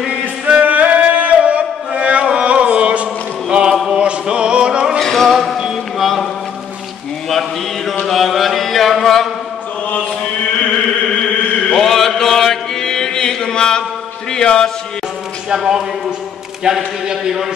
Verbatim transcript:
Τριάσι στους διαβόμικους και ανοιχτή διατηρώνει